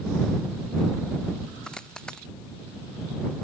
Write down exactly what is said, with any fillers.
(no speech)